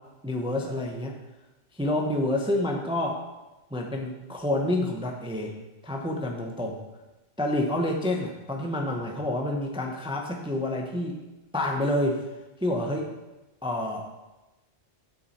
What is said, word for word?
Universe อะไรเงี้ย Hero of Universe ซึ่งมันก็เหมือนเป็นโคลนนิ่งของ .A ถ้าพูดกันตรงๆแต่ League of Legends ตอนที่มันมาใหม่เขาบอกว่ามันมีการคราฟสกิลอะไรที่ต่างไปเลยที่บอกว่าเฮ้ยเอ่อ